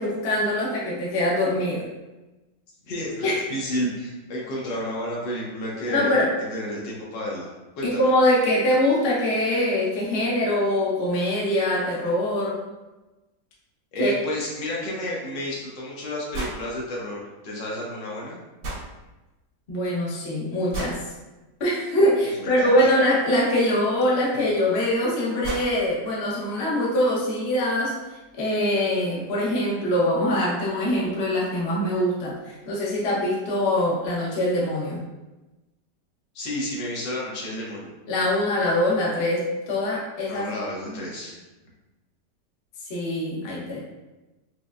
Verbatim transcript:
buscándolo hasta que te quedas dormido. Difícil encontrar una buena película No, que, pero, que tener el tiempo para verla. ¿y Cuéntame. como de qué te gusta? ¿Qué, qué género? ¿Comedia? ¿Terror? Eh, ¿Qué? Pues mira que me, me disfruto mucho las películas de terror. ¿Te sabes alguna buena? Bueno, sí, muchas. Pero Cuéntame. bueno, las, las que yo, las que yo veo siempre, bueno, son unas muy conocidas. Eh, por ejemplo, vamos a darte un ejemplo de las que más me gustan. No sé si te has visto La Noche del Demonio. Sí, sí, me he visto La Noche del Demonio. La una, la dos, la tres, todas esas Ahora la son, verdad, tres. sí, hay tres.